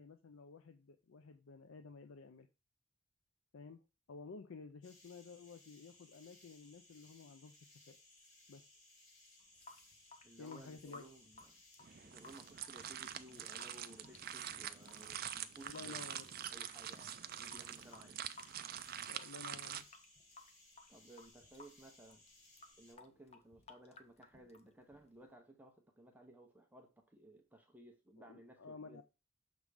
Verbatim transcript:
مثلا لو واحد واحد بني ادم هيقدر يعملها، فاهم؟ هو ممكن الذكاء الاصطناعي دوت ياخد اماكن الناس اللي هم ما عندهمش الكفاءه، بس اللي دي من هو الحاجات اللي هي شغال مفروض كرياتيفيتي ولو ريبيتيتيف المفروض الله ينور عليك. اي حاجه ممكن ياخد مكان عالي. الله ينور عليك. طب انت شايف مثلا ان ممكن في المستقبل ياخد مكان حاجه زي الدكاتره؟ دلوقتي على فكره واخد تقييمات عاليه قوي في حوار التقي... التشخيص ودعم الناس اه ما انا